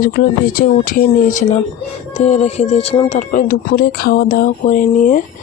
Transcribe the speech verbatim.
মাছগুলো ভেজে উঠিয়ে নিয়েছিলাম, তেলে রেখে দিয়েছিলাম। তারপরে দুপুরে খাওয়া দাওয়া করে নিয়ে